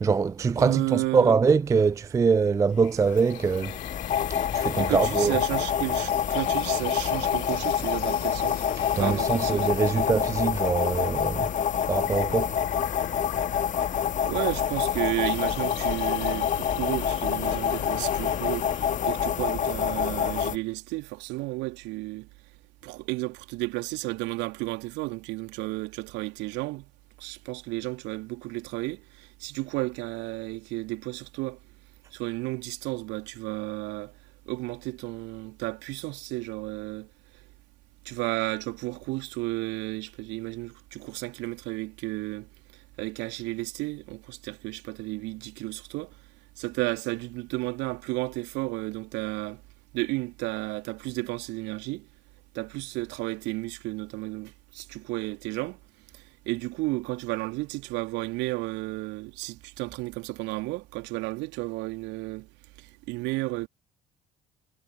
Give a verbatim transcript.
Genre, tu pratiques ton sport Euh, avec, euh, tu fais euh, la boxe avec, euh, tu fais ton Quand tu dis ça cardio, change quelque chose, quand tu dis ça change quelque chose, tu veux dire dans quel sens? dans Par le rapport à sens euh, des quoi? résultats physiques, genre euh, par rapport au corps. Ouais, je pense que, imaginons que tu pour courir, parce que euh, si tu veux et que tu cours avec un gilet lesté, forcément, ouais, tu. Pour exemple, pour te déplacer, ça va te demander un plus grand effort. Donc, par exemple, tu vas, tu vas travailler tes jambes. Je pense que les jambes, tu vas beaucoup de les travailler. Si tu cours avec, un, avec des poids sur toi, sur une longue distance, bah, tu vas augmenter ton, ta puissance, tu sais, genre. euh, tu vas, tu vas pouvoir courir sur. euh, je sais pas, imagine que tu cours cinq kilomètres avec, euh, avec un gilet lesté. On considère que, je sais pas, tu avais huit dix kilos sur toi. Ça, t'a- ça a dû te demander un plus grand effort. euh, donc, t'as, de une, tu as plus dépensé d'énergie. Tu as plus euh, travaillé tes muscles, notamment donc, si tu courais tes jambes. Et du coup, quand tu vas l'enlever, tu sais, tu vas avoir une meilleure. euh, si tu t'es entraîné comme ça pendant un mois, quand tu vas l'enlever, tu vas avoir une, euh, une meilleure